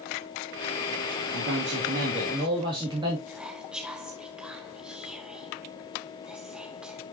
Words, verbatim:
I don't recommend it, nor Washington. Just begun hearing the scent